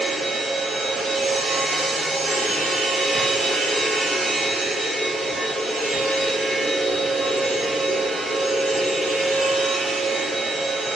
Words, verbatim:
(no speech)